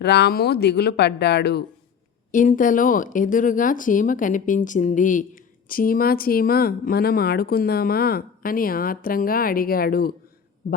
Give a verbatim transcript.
రాము దిగులు పడ్డాడు. ఇంతలో ఎదురుగా చీమ కనిపించింది. చీమా చీమా మనం ఆడుకుందామా అని ఆత్రంగా అడిగాడు.